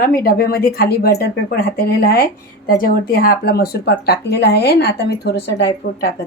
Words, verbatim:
मी डब्यामध्ये खाली butter paper हातलेला आहे, त्याच्यावरती हा आपला मसूर पाक टाकलेला आहे आणि आता मी थोडंसं ड्रायफ्रूट टाकत